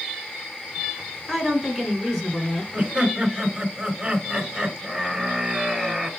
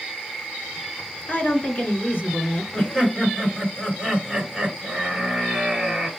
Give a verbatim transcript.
I don't think any reasonable man.